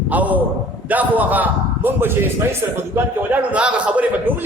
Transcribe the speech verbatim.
او دا خو هغه مونږ به چې اسماعیل سره په دکان کې ولاړو نو هغه خبرې به کوم